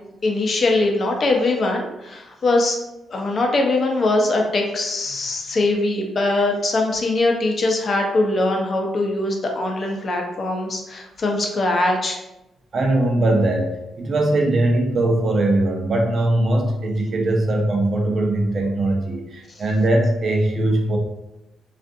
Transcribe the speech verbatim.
Initially, not everyone was uh, not everyone was a tech savvy, but some senior teachers had to learn how to use the online platforms from scratch. I remember that. It was a learning curve for everyone, but now most educators are comfortable with technology, and that's a huge positive.